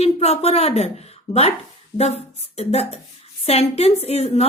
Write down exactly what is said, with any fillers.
in proper order, but the the sentence is not